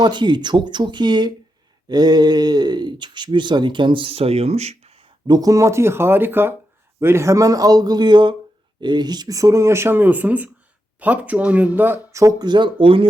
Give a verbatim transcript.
Fatih çok çok iyi. Ee, çıkış bir saniye kendisi sayıyormuş. Dokunmatiği harika. Böyle hemen algılıyor. Ee, hiçbir sorun yaşamıyorsunuz. P U B G oyununda çok güzel oynuyor.